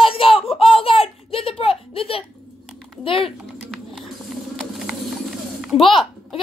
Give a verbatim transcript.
Let's go! Oh god! There's a bro. There's a. There's. Bruh!